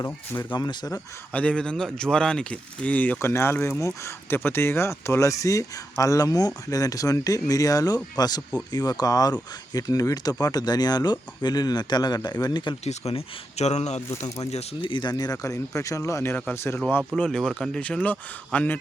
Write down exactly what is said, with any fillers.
మీరు గమనిస్తారు. అదేవిధంగా జ్వరానికి ఈ యొక్క నేలవేము, తెప్పతీగ, తులసి, అల్లము లేదంటే సొంటి, మిరియాలు, పసుపు ఇవి ఒక ఆరు వీటిని వీటితో పాటు ధనియాలు, వెల్లుల్లి, తెల్లగడ్డ ఇవన్నీ కలిపి తీసుకొని జ్వరంలో అద్భుతంగా పనిచేస్తుంది. ఇది అన్ని రకాల ఇన్ఫెక్షన్లో, అన్ని రకాల శరీర వాపులో, లివర్ కండిషన్లో అన్ని